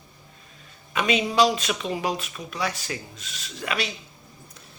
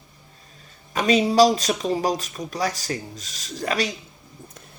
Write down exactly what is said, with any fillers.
I mean, multiple, multiple blessings. I mean,